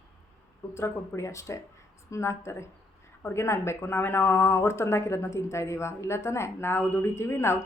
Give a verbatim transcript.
ಉತ್ತರ ಕೊಟ್ಬಿಡಿ ಅಷ್ಟೇ, ಸುಮ್ಮನಾಗ್ತಾರೆ. ಅವ್ರಿಗೇನಾಗಬೇಕು, ನಾವೇನೋ ಅವ್ರು ತಂದಾಕಿರೋದನ್ನ ತಿಂತಾಯಿದ್ದೀವ? ಇಲ್ಲ ತಾನೇ. ನಾವು ದುಡಿತೀವಿ, ನಾವು